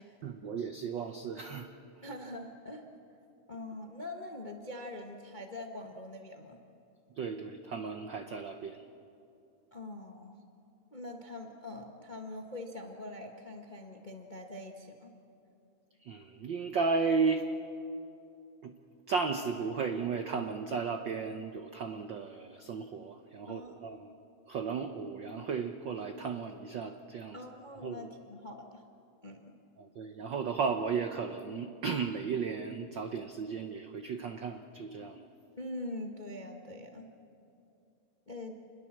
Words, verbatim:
我也希望是。嗯，那那你的家人还在广州那边吗？对对，他们还在那边。哦，那他们，嗯，他们会想过来看看你，跟你待在一起吗？嗯，应该暂时不会，因为他们在那边有他们的生活，然后嗯，哦，可能偶然会过来探望一下这样子。然哦，后那挺好的。嗯，啊对，然后的话我也可能每一年找点时间也回去看看，就这样。嗯，对呀，对呀。呃，